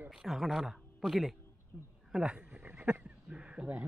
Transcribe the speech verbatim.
ആ കണ്ട കണ്ട പൊക്കില്ലേ കണ്ട